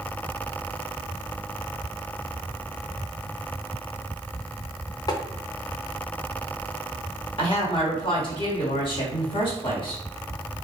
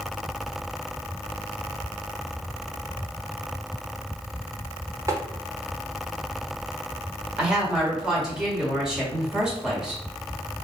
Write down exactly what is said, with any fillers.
I have my reply to give, Your Lordship, in the first place.